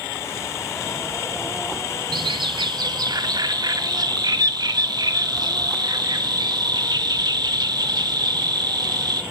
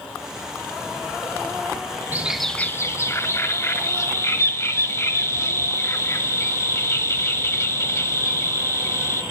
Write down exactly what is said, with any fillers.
(no speech)